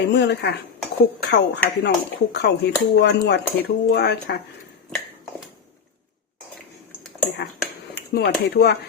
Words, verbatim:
ใส่มือเลยค่ะคลุกเข่าค่ะพี่น้องคลุกเข่าให้ทั่วนวดให้ทั่วค่ะนี่ค่ะนวดให้ทั่ว